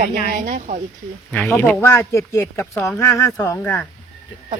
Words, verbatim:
ยังไงนะขออีกทีเขาบอกว่าเจ็ดเจ็ดกับสองห้าห้าสองค่ะประ